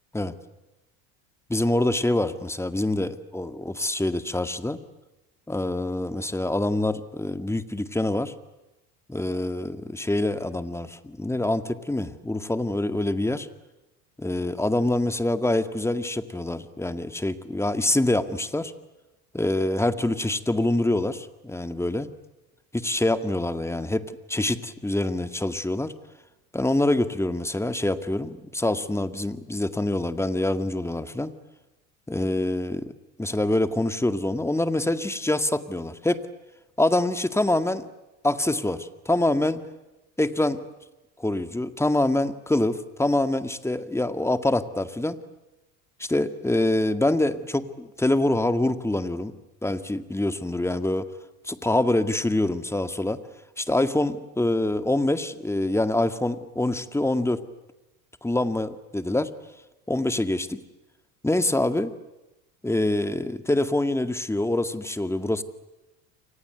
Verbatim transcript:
Evet. Bizim orada şey var. Mesela bizim de o ofis şeyde çarşıda. Ee, mesela adamlar e, büyük bir dükkanı var. Ee, şeyle adamlar. Nere Antepli mi? Urfalı mı? Öyle, öyle bir yer. Ee, adamlar mesela gayet güzel iş yapıyorlar. Yani şey ya isim de yapmışlar. Ee, her türlü çeşitte bulunduruyorlar. Yani böyle. Hiç şey yapmıyorlar da yani hep çeşit üzerinde çalışıyorlar. Ben onlara götürüyorum mesela şey yapıyorum. Sağ olsunlar bizim biz de tanıyorlar. Ben de yardımcı oluyorlar filan. Ee, mesela böyle konuşuyoruz onunla. Onlar mesela hiç cihaz satmıyorlar. Hep adamın işi tamamen aksesuar. Tamamen ekran koruyucu. Tamamen kılıf. Tamamen işte ya o aparatlar filan. İşte e, ben de çok telefonu harhur kullanıyorum. Belki biliyorsundur yani böyle paha buraya düşürüyorum sağa sola. İşte iPhone e, on beş e, yani iPhone on üçtü on dört kullanma dediler. on beşe geçtik. Neyse abi e, telefon yine düşüyor. Orası bir şey oluyor. Burası